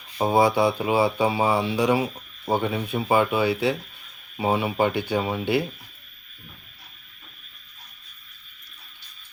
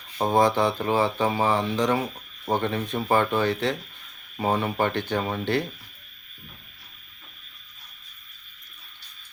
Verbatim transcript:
అవ్వాతాతలు అత్తమ్మ అందరం ఒక నిమిషం పాటు అయితే మౌనం పాటించామండి.